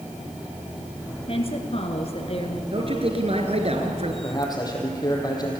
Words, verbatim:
Hence it follows that there... Don't you think he might die? Perhaps I should be purified.